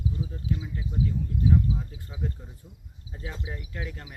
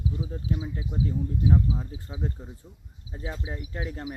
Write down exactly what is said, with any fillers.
ગુરુદત્ત કેમેન્ટેક વતી હું બિપિન આપનું હાર્દિક સ્વાગત કરું છું। આજે આપણે ઇટાળી ગામે